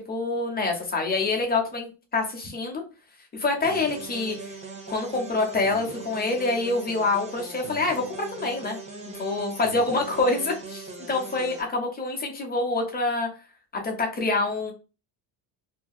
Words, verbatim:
tipo, nessa, sabe? E aí é legal também estar assistindo. E foi até ele que, quando comprou a tela, eu fui com ele, e aí eu vi lá o crochê, eu falei, ah, eu vou comprar também, né? Vou fazer alguma coisa. Então foi, acabou que um incentivou o outro a, a tentar criar um